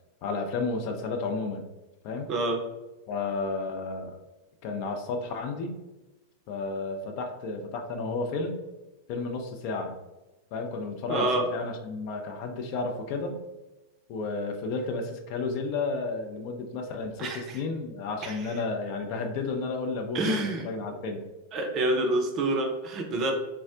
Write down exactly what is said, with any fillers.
على افلام ومسلسلات عموما، فاهم؟ اه. فكان على السطح عندي، ففتحت فتحت انا وهو فيلم فيلم نص ساعة، فاهم؟ كنا بنتفرج على السطح اه. يعني عشان ما كان حدش يعرف وكده. وفضلت ماسك هالو زيلا لمدة مثلا ست سنين، عشان انا يعني بهدده ان انا اقول لابويا واحنا بنتفرج على الفيلم. يا ولد الاسطوره ده ده